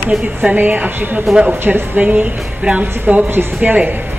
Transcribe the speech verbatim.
Ty ceny a všechno tohle občerstvení v rámci toho přispěly.